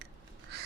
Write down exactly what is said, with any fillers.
(no speech)